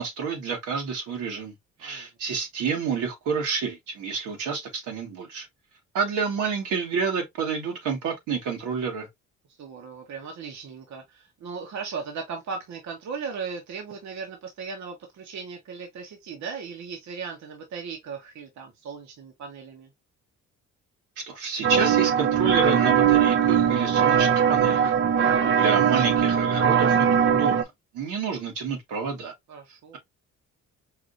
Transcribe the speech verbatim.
настроить для каждой свой режим. Систему легко расширить, если участок станет больше. А для маленьких грядок подойдут компактные контроллеры. Здорово, прям отличненько. Ну, хорошо, а тогда компактные контроллеры требуют, наверное, постоянного подключения к электросети, да? Или есть варианты на батарейках или там с солнечными панелями? Что ж, сейчас есть контроллеры на батарейках или солнечных панелях. Для маленьких огородов это удобно. Не нужно тянуть провода. Хорошо.